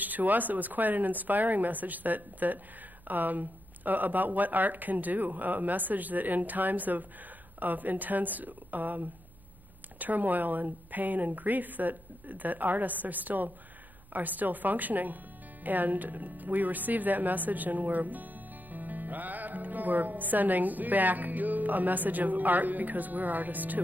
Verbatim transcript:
To us, it was quite an inspiring message that, that um, about what art can do, a message that in times of, of intense um, turmoil and pain and grief, that, that artists are still, are still functioning. And we received that message, and we're, we're sending back a message of art because we're artists too.